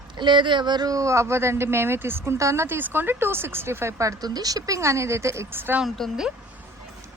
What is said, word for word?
లేదు ఎవరు అవ్వదండి, మేమే తీసుకుంటా అన్నా తీసుకోండి. టూ సిక్స్టీ ఫైవ్ పడుతుంది. షిప్పింగ్ అనేది అయితే ఎక్స్ట్రా ఉంటుంది.